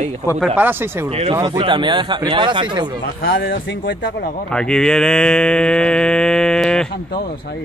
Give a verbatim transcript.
Pues prepara seis euros. No, puta, me voy a dejar, prepara seis euros. Baja de dos cincuenta con la gorra. Aquí viene... Bajan todos ahí.